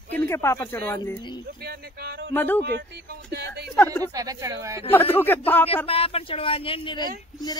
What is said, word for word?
किनके पापड़ चढ़वान जी? मधु के मधु के पापड़ चढ़वान